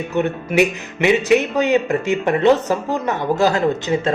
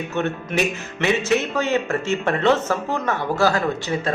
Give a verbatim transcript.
చేకూరుతుంది. మీరు చేయబోయే ప్రతి పనిలో సంపూర్ణ అవగాహన వచ్చిన తర్వాత